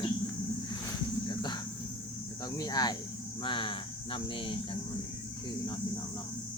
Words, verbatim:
ก็ต้องก็ต้องมีอ้ายมานำแน่จังมันคือเนาะพี่น้องเนาะ